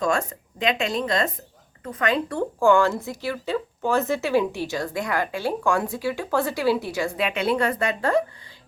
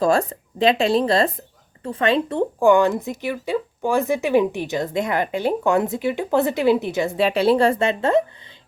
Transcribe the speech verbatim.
Because they are telling us to find two consecutive positive integers. They are telling consecutive positive integers. They are telling us that the